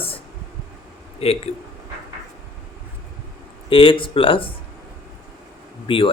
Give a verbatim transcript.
a cube, ax plus by